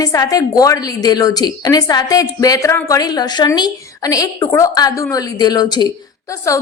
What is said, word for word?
સાથે ગોળ લીધેલો છે અને સાથે જ બે ત્રણ કળી લસણની અને એક ટુકડો આદુનો લીધેલો છે। તો સૌ